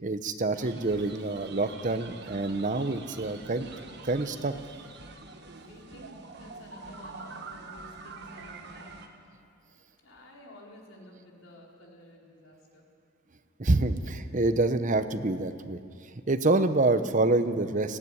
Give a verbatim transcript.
It started during uh, lockdown, and now it's uh, kind kind of stuck. It doesn't have to be that way. It's all about following the rest.